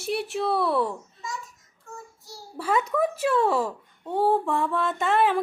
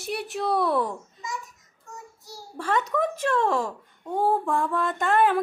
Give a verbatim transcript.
বসিয়েছো? ভাত করছো? ও বাবা, তাই?